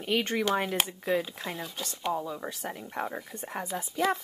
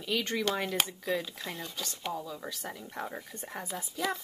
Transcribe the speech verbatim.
Age Rewind is a good kind of just all over setting powder because it has S P F